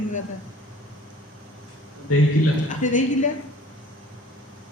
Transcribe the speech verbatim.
ദഹിക്കില്ല.